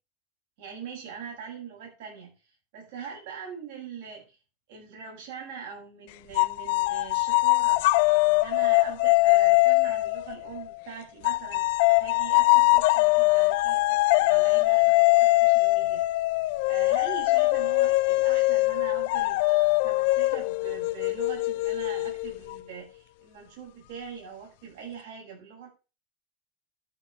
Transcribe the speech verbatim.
يعني ماشي انا هتعلم لغات تانية، بس هل بقى من ال... الروشنة او من من الشطارة ان انا ابدأ استغنى عن اللغة الام بتاعتي؟ مثلا هاجي اكتب بوست مثلا على الفيسبوك او على اي موقع من مواقع السوشيال ميديا، آه، هل شايفة ان هو الاحسن ان انا افضل متمسكة ب- بلغتي وان انا اكتب ال- المنشور بتاعي او اكتب اي حاجة باللغة؟